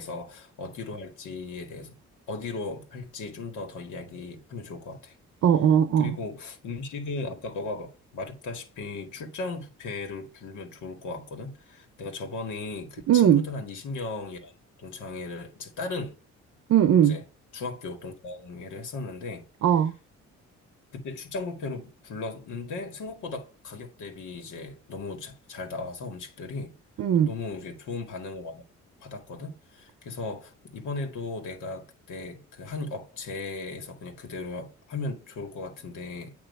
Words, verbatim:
그래서 어디로 할지에 대해서 어디로 할지 좀 더 더 이야기하면 좋을 것 같아. 어, 어, 어. 그리고 음식은 아까 너가 말했다시피 출장 뷔페를 부르면 좋을 것 같거든. 내가 저번에 그 음, 친구들 한 이십 명이랑 동창회를 이제 다른 음, 음. 이제 중학교 동창회를 했었는데 어, 그때 출장 뷔페로 불렀는데 생각보다 가격 대비 이제 너무 자- 잘 나와서 음식들이 음, 너무 이제 좋은 반응을 와- 받았거든. 그래서 이번에도 내가 그때 그 한 업체에서 그냥 그대로 하면 좋을 것 같은데